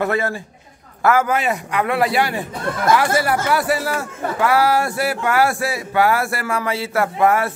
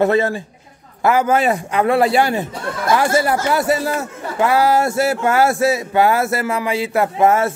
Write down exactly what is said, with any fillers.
pasó, Yane? Ah, vaya, habló la Yane. Pásenla, pásenla. Pase, pase, pase, mamayita, pase.